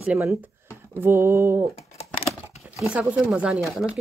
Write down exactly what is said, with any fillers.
पिछले मंथ, वो ईसा को उसमें मज़ा नहीं आता ना,